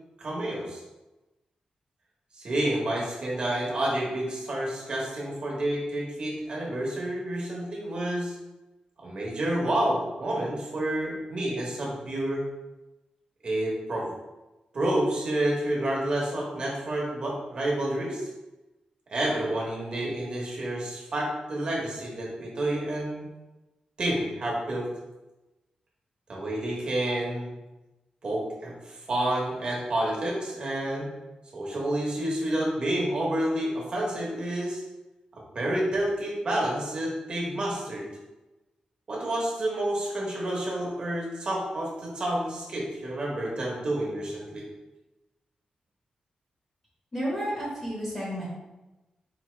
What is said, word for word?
cameos. Same, my skin died. Other big stars casting for their thirtieth anniversary recently was a major wow moment for me as a viewer. It prov- proves that regardless of network bu- rivalries, everyone in the industry respects the legacy that Bitoy and Tim have built. The way they can poke at fun at politics and social issues without being overly offensive is a very delicate balance that they've mastered. What was the most controversial or top of the town skit you remember them doing recently? There were a few segments